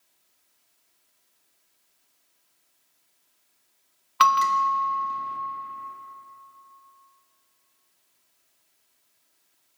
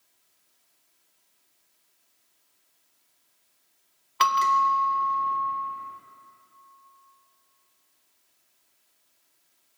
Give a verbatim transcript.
(no speech)